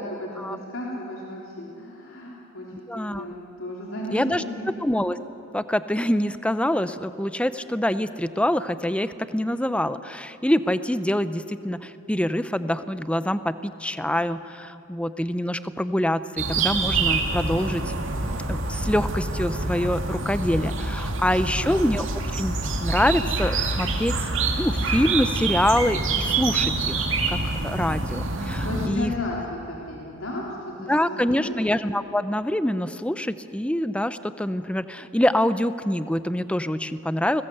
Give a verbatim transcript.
как бы тебе рассказываешь вообще. Очень Да. сильно тоже Я даже не занятно. задумалась, пока ты не сказала, что получается, что да, есть ритуалы, хотя я их так не называла. Или пойти сделать действительно перерыв, отдохнуть глазам, попить чаю, вот, или немножко прогуляться, и тогда можно продолжить, э, с легкостью свое рукоделие. А еще мне очень нравится смотреть, ну, фильмы, сериалы и слушать их, как радио. То есть И две разные это время, да? Что ты Да, конечно, смотришь я же могу одновременно слушать и, да, что-то, например, или аудиокнигу. Это мне тоже очень понравилось.